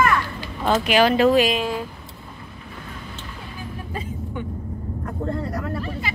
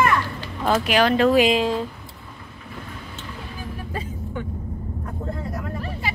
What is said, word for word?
Okay, on the way. Aku dah nak kat mana? Aku